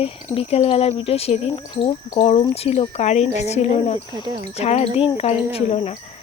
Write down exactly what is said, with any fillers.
বিকালবেলার video. সেদিন খুব গরম ছিল, কারেন্ট ছিল না, সারাদিন কারেন্ট ছিল না।